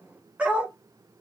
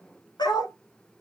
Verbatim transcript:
(no speech)